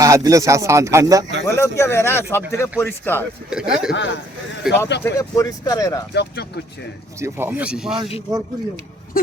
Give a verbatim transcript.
হাত দিলে ঠান্ডা বলেও কি হবে, এরা সব থেকে পরিষ্কার, সব থেকে পরিষ্কার, এরা চকচক করছে।